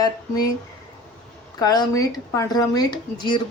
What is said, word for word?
त्यात मी काळं मीठ, पांढरं मीठ, जीर